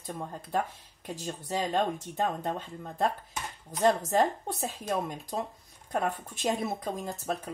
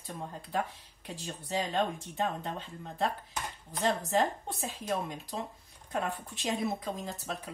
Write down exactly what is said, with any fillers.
حتى هكذا كتجي غزاله ولذيذه وعندها واحد المذاق غزال غزال وصحيه وميم طون. كنعرفوا كلشي هاد المكونات تبارك الله